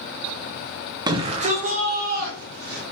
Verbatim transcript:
(no speech)